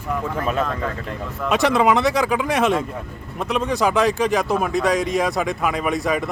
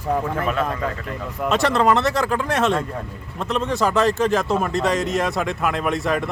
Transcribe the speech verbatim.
ਉੱਥੇ ਮੱਲਾ ਕਰਕੇ। ਅੱਛਾ, ਨਰਵਾਣਾ ਦੇ ਘਰ ਕੱਢਣੇ ਹਲੇ? ਮਤਲਬ ਕਿ ਸਾਡਾ ਇੱਕ ਜੈਤੋ ਮੰਡੀ ਦਾ ਏਰੀਆ, ਸਾਡੇ ਥਾਣੇ ਵਾਲੀ ਸਾਈਡ